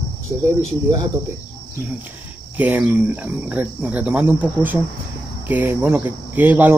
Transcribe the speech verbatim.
Se dé visibilidad a tope. Que retomando un poco eso, que bueno, que qué valor